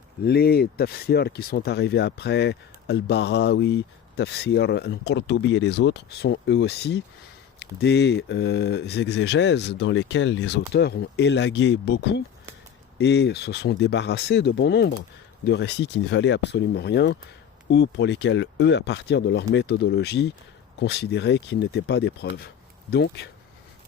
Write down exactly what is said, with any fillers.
Les tafsirs qui sont arrivés après, Al-Baghawi, Tafsir Al-Qurtubi et les autres, sont eux aussi des euh, exégèses dans lesquelles les auteurs ont élagué beaucoup et se sont débarrassés de bon nombre de récits qui ne valaient absolument rien ou pour lesquels eux, à partir de leur méthodologie, considéraient qu'ils n'étaient pas des preuves. Donc,